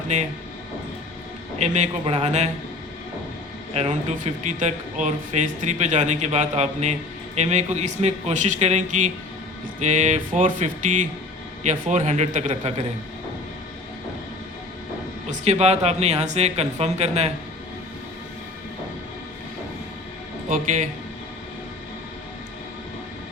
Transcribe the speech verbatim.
अपने M A को बढ़ाना है अराउंड टू फिफ्टी तक, और फेज़ थ्री पे जाने के बाद आपने एम ए को इसमें कोशिश करें कि फोर फिफ्टी या फोर हंड्रेड तक रखा करें। उसके बाद आपने यहाँ से कंफर्म करना है। ओके